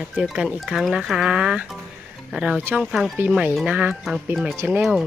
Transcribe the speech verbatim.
เจอกันอีกครั้งนะคะเราช่องฟังปีใหม่นะคะฟังปีใหม่ชาแนล